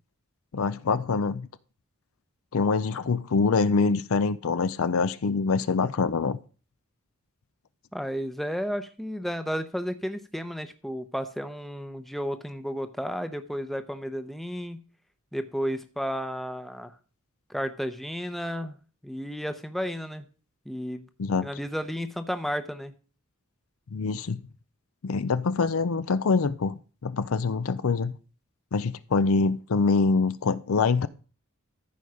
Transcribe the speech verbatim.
Eu acho bacana. Tem umas esculturas meio diferentonas, sabe? Eu acho que vai ser bacana, né? Mas é, acho que dá, dá de fazer aquele esquema, né? Tipo, passei um dia ou outro em Bogotá, e depois vai pra Medellín, depois pra Cartagena, e assim vai indo, né? E Exato. finaliza ali em Santa Marta, né? Isso. E aí dá pra fazer muita coisa, pô. Dá pra fazer muita coisa. A gente pode também, co- lá em,